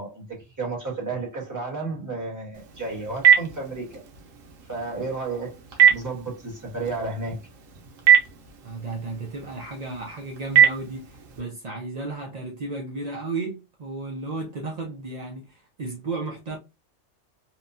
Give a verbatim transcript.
انت كده ماتشات الاهلي بكاس العالم آه، جايه وهتكون في امريكا، فايه رايك نظبط السفريه على هناك؟ آه، ده ده بتبقى حاجة حاجة جامدة أوي دي. بس عايزة لها ترتيبة كبيرة أوي، واللي هو أنت تاخد يعني أسبوع محترم